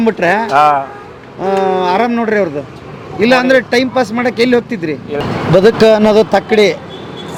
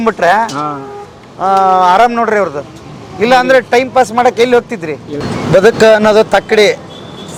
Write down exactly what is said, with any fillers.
ಬಿಟ್ರೆ ಆರಾಮ್ ನೋಡ್ರಿ ಅವ್ರದ್ದು. ಇಲ್ಲ ಅಂದ್ರೆ ಟೈಮ್ ಪಾಸ್ ಮಾಡಕ್ ಎಲ್ಲಿ ಹೋಗ್ತಿದ್ರಿ? ಬದುಕ ಅನ್ನೋದು ತಕ್ಕಡಿ,